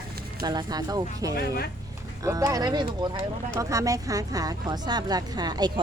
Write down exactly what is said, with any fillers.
บางราคาก็โอเคลดได้นะพี่สุโขทัยลดได้พ่อค้าแม่ค้าค่ะขอทราบราคาไอ้